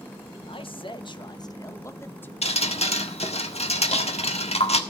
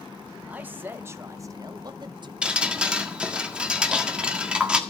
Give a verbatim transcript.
I said, Trisdale, what the do?